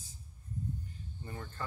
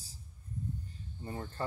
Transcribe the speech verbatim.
and then we're cutting